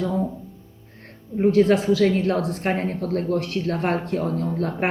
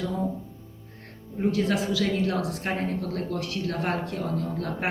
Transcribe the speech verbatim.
Ludzie zasłużeni dla odzyskania niepodległości, dla walki o nią, dla pracy.